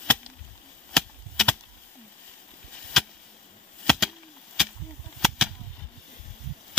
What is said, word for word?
(no speech)